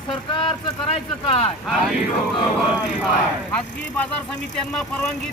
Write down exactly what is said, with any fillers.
सरकारचं करायचं काय? खासगी बाजार समित्यांना परवानगी